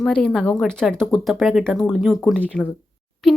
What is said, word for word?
ഇവന്മാർ ഈ നഖം കടിച്ച് അടുത്ത കുത്തപ്പഴ കിട്ടാന്ന് ഒളിഞ്ഞു നോക്കിക്കൊണ്ടിരിക്കുന്നത്.